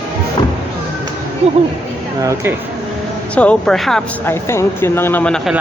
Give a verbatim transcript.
Okay. So, perhaps, I think, yun lang naman na kailangan